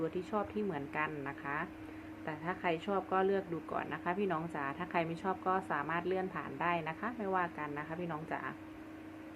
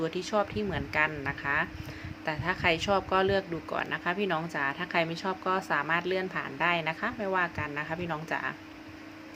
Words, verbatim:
ตัวที่ชอบที่เหมือนกันนะคะแต่ถ้าใครชอบก็เลือกดูก่อนนะคะพี่น้องจ๋าถ้าใครไม่ชอบก็สามารถเลื่อนผ่านได้นะคะไม่ว่ากันนะคะพี่น้องจ๋า